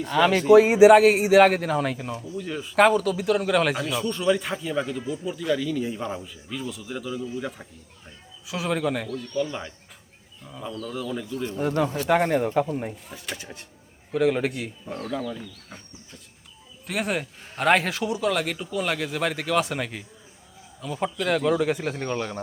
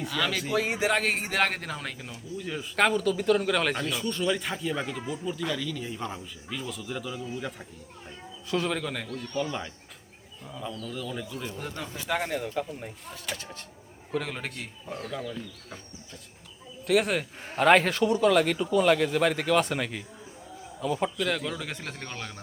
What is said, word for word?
আমি কই ঈদের আগে ঈদের আগে দিন নাই কেন কাপড় তো বিতরণ করে ফেলাইছি আমি শ্বশুর বাড়ি থাকি না কিন্তু ভোট মূর্তি বাড়ি নি এই ভাড়া বসে বিশ বছর ধরে ধরে মুইরা থাকি শ্বশুর বাড়ি কোনে ওই যে কলমাই আমাদের অনেক দূরে দাও এই টাকা নিয়ে দাও কাপড় নাই আচ্ছা আচ্ছা কইরা গেল দেখি ওটা আমারই আচ্ছা ঠিক আছে আর আই হে সবুর করা লাগে একটু কোন লাগে যে বাড়িতে কেউ আছে নাকি আমার ফট করে ঘরে ঢুকে সিলাসিলি করা লাগে না